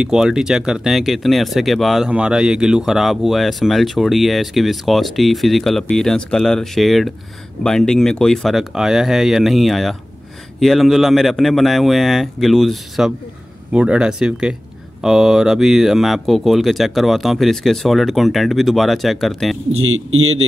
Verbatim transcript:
Quality check करते हैं कि इतने अरसे के बाद हमारा ये ग्लू ख़राब हुआ है, स्मेल छोड़ी है, इसकी viscosity, physical appearance, colour, shade, binding में कोई फ़र्क आया है या नहीं आया। ये अल्हम्दुलिल्लाह मेरे अपने बनाए हुए हैं ग्लूज़ सब वुड एडहेसिव के, और अभी मैं आपको खोल के चेक करवाता हूँ, फिर इसके सॉलिड कंटेंट भी दोबारा चेक करते हैं। जी ये